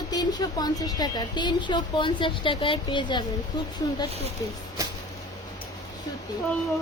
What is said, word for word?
তিনশো পঞ্চাশ টাকা, তিনশো পঞ্চাশ টাকায় পেয়ে যাবেন খুব সুন্দর টু পিস সুতি।